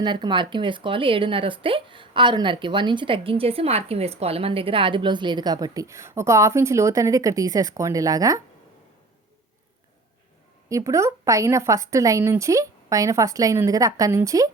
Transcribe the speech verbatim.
ఆరున్నరకి మార్కింగ్ వేసుకోవాలి. ఏడున్నర వస్తే ఆరున్నరకి వన్ ఇంచ్ తగ్గించేసి మార్కింగ్ వేసుకోవాలి. మన దగ్గర ఆది బ్లౌజ్ లేదు కాబట్టి ఒక హాఫ్ ఇంచ్ లోతు అనేది ఇక్కడ తీసేసుకోండి ఇలాగా. ఇప్పుడు పైన ఫస్ట్ లైన్ నుంచి పైన ఫస్ట్ లైన్ ఉంది కదా, అక్కడ నుంచి